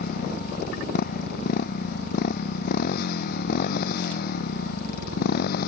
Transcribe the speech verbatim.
(no speech)